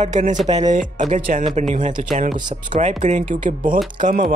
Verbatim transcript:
start करने से पहले अगर चैनल पर न्यू है तो चैनल को सब्सक्राइब करें, क्योंकि बहुत कम